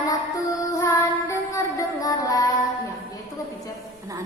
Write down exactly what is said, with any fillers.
Anak Tuhan, dengar-dengarlah. Ya, itu kan teacher. Anak-anak